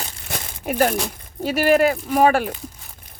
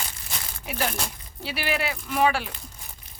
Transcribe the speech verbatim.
ఇదండి, ఇది వేరే మోడలు.